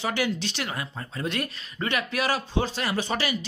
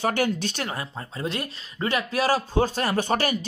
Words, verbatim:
certain distance भनेपछि दुईटा pair of force चाहिँ हाम्रो सर्टेन